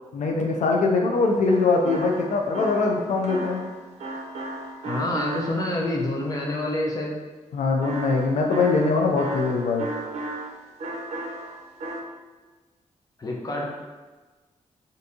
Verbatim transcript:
नहीं नहीं, मिसाल के देखो ना, वो फील जो आती है भाई, कितना तगड़ा तगड़ा सॉन्ग देते हैं। हाँ मैंने सुना है अभी जून में आने वाले हैं शायद। हाँ जून में आएगी, मैं तो भाई लेने वाला बहुत चीज़ इस बार। फ्लिपकार्ट।